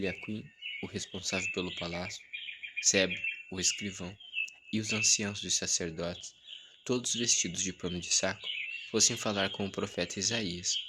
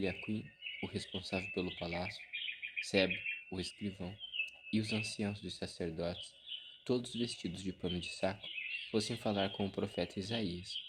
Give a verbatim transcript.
Eliaquim, o responsável pelo palácio, Sebe, o escrivão, e os anciãos dos sacerdotes, todos vestidos de pano de saco, fossem falar com o profeta Isaías.